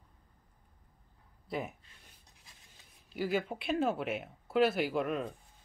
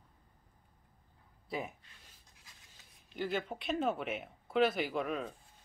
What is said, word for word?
네, 이게 포켓 너브래요. 그래서 이거를